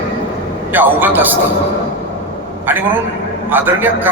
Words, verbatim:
हे अवगत असतं आणि म्हणून आदरणीय